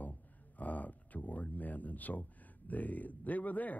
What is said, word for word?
uh, toward men. And so they they were there.